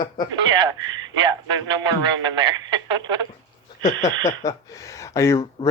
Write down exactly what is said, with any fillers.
yeah, yeah, there's no more room in there. Are you